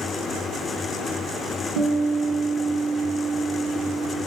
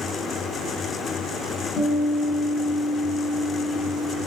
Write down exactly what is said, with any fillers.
(no speech)